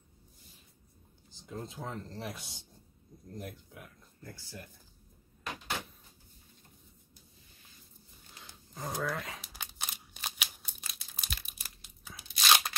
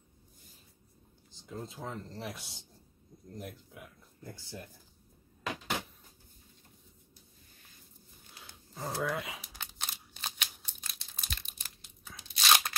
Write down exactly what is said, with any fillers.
Let's go to our next next pack, next set. All right.